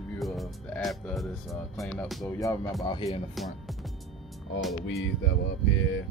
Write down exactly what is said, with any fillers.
Review of the after of this uh, cleanup. So y'all remember out here in the front, all the weeds that were up here,